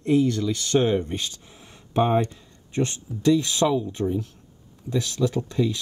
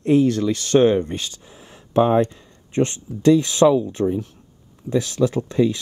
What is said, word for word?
easily serviced by just desoldering this little piece